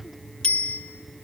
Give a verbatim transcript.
(no speech)